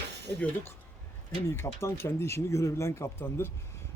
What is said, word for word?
Ne diyorduk? En iyi kaptan kendi işini görebilen kaptandır.